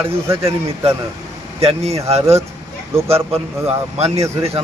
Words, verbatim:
आठ दिवसाच्या निमित्तानं त्यांनी हा रथ लोकार्पण माननीय सुरेश